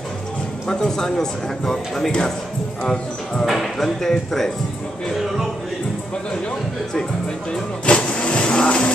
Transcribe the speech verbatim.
¿Cuántos años, Héctor, amigas? Uh, uh, veintitrés. ¿Cuántos yo? Sí. veintiuno. Ah.